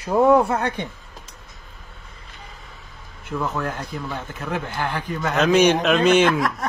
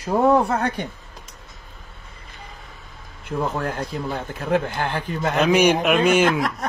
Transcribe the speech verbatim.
شوف يا حكيم، شوف اخويا حكيم الله يعطيك الربح. يا حكيم امين امين.